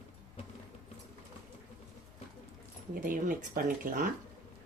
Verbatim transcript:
இதையும் மிக்ஸ் பண்ணிக்கலாம்.